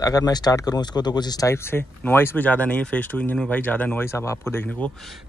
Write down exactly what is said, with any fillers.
अगर मैं स्टार्ट करूँ इसको तो कुछ इस टाइप से, नॉइस भी ज़्यादा नहीं है फेस टू इंजन में भाई, ज़्यादा नॉइस अब आपको देखने को